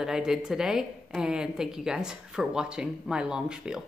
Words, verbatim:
that I did today, and thank you guys for watching my long spiel.